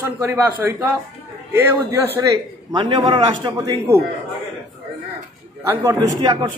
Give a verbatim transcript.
करने सहित ए उद्देश्य माननीय राष्ट्रपति को दृष्टि आकर्षण